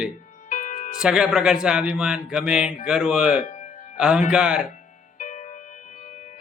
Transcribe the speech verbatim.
सगळ्या प्रकारचा अभिमान, घमेंड, गर्व, अहंकार